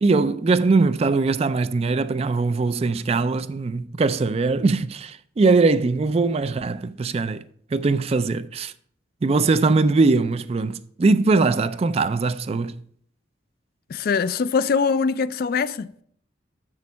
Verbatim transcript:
E eu gasto, não me importava de gastar mais dinheiro, apanhava um voo sem escalas, não quero saber. E é direitinho, o voo mais rápido para chegar aí. Eu tenho que fazer. E vocês também deviam, mas pronto. E depois lá está, te contavas às pessoas. Se, se fosse eu a única que soubesse.